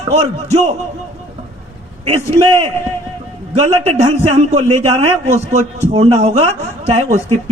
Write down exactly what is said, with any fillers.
और जो इसमें गलत ढंग से हमको ले जा रहे हैं उसको छोड़ना होगा, चाहे उसके